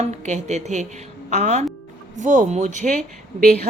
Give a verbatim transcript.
कहते थे। आन वो मुझे बेहद